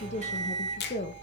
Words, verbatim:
edition. How did you feel?